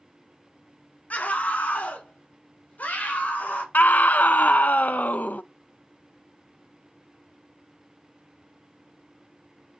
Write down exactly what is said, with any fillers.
Ow!